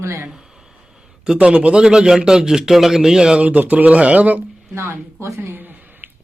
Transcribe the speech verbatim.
England. ਤੇ ਤੁਹਾਨੂੰ ਪਤਾ ਜਿਹੜਾ ਏਜੰਟ ਰਜਿਸਟਰਡ ਆ ਕਿ ਨਹੀਂ ਹੈਗਾ, ਕੋਈ ਦਫ਼ਤਰ ਵਗੈਰਾ ਹੈ ਇਹਦਾ? ਨਾ ਜੀ ਕੁਛ ਨਹੀਂ।